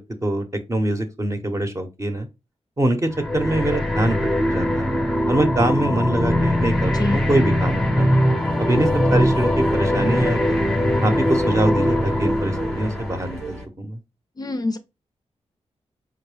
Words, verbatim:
के तो techno music सुनने के बड़े शौकीन हैं, तो उनके चक्कर में मेरा ध्यान भटक जाता है और मैं काम में मन लगा के नहीं कर पाता हूँ, कोई भी काम अपना। अब इन्हीं सब सारी चीज़ों की परेशानी है, तो आप ही कुछ सुझाव दीजिए ताकि इन परिस्थितियों से बाहर निकल सकूँ मैं। हुँ,